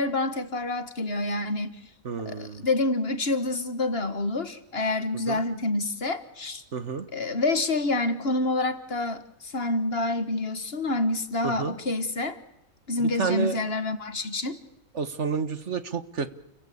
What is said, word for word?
bana teferruat geliyor yani. Ee, Hmm. Dediğim gibi üç yıldızlı da olur eğer Hı hı. güzelse temizse. Hı hı. Ee, ve şey yani konum olarak da sen daha iyi biliyorsun hangisi Hı daha hı. okeyse bizim Bir gezeceğimiz tane yerler ve maç için. o sonuncusu da çok kötü.